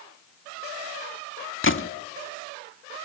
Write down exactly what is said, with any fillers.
(no speech)